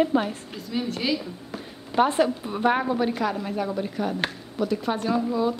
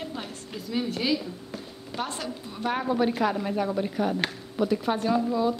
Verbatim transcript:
mais. Desse mesmo jeito? Passa, vai água barricada, mais água barricada. Vou ter que fazer uma outra.